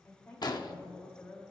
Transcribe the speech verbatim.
And thank you for being with us.